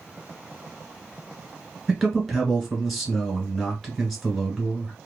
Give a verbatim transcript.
picked up a pebble from the snow and knocked against the low door.